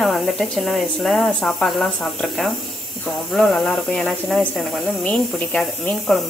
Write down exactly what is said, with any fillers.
நான் வந்துட்டு சின்ன வயசில் சாப்பாடுலாம் சாப்பிட்ருக்கேன். இப்போ அவ்வளோ நல்லாயிருக்கும். ஏன்னா சின்ன வயசில் எனக்கு வந்து மீன் பிடிக்காது. மீன் குழம்பு